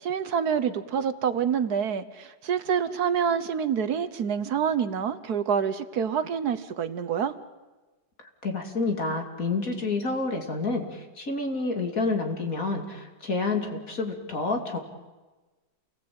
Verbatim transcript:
시민 참여율이 높아졌다고 했는데 실제로 참여한 시민들이 진행 상황이나 결과를 쉽게 확인할 수가 있는 거야? 네, 맞습니다. 민주주의 서울에서는 시민이 의견을 남기면 제안 접수부터